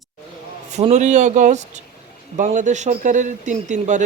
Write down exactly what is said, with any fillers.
পনেরোই আগস্ট বাংলাদেশ সরকারের তিন তিনবারের